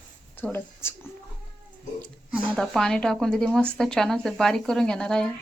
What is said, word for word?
చూడొచ్చు आणि आता पाणी टाकून दिली मस्त छान बारीक करून घेणार आहे.